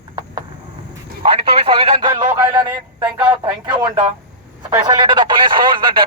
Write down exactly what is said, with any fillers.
आणि तुम्ही सगळेजण जे लोक आयल्यानी त्यांना थँक्यू म्हणटा, specially to the police force, the